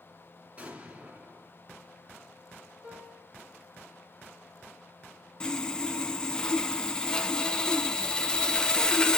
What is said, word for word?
(no speech)